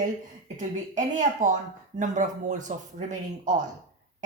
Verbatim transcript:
it will be Na upon number of moles of remaining all.